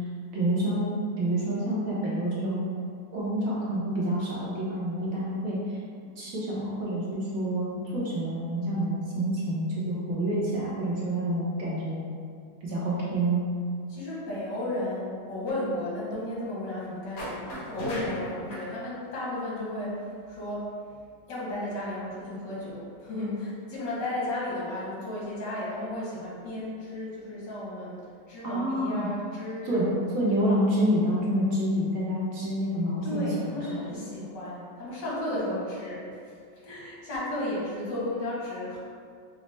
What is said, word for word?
比如像比如说像在北欧这种光照可能会比较少的地方，你一般会吃什么，或者是说做什么能让你的心情就是活跃起来，或者说让你感觉比较 OK 呢？其实北欧人，我问过，那冬天这么无聊，你们干什么？我问过我同学，他们大部分就会说，要么待在家里，要么出去喝酒。基本上待在家里的话，就是做一些家里，他们会喜欢编织，就是像我们织毛衣啊，啊，做织做牛郎织女当中的织女，在家织那个毛线对，他球是吧？们很喜欢，他们上课的时候织，下课了也织，坐公交纸